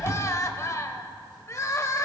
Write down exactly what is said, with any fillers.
(no speech)